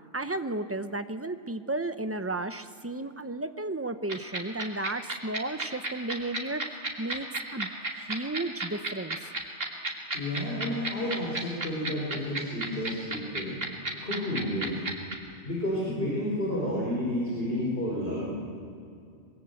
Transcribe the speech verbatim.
I have noticed that even people in a rush seem a little more patient, and that small shift in behavior makes a huge difference. Yeah, and I also think that patience teaches people how to wait because waiting for a holiday is waiting for love.